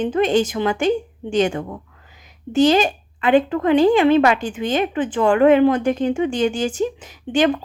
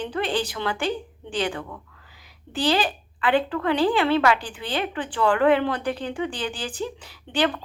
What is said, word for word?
কিন্তু এই সময়তেই দিয়ে দেবো। দিয়ে আর একটুখানি আমি বাটি ধুয়ে একটু জলও এর মধ্যে কিন্তু দিয়ে দিয়েছি। দিয়ে